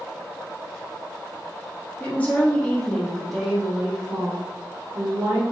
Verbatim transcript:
It was early evening, the day of a late fall, and wide